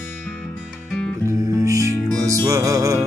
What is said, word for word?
gdy siła zła